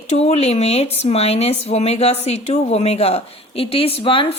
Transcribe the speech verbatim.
two limits minus omega c to omega. It is one